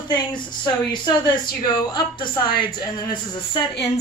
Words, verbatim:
things. So you sew this, you go up the sides, and then this is a set in